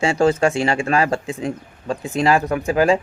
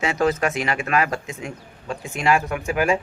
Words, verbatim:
हैं तो इसका सीना कितना है, बत्तीस बत्तीस सीना है। तो सबसे पहले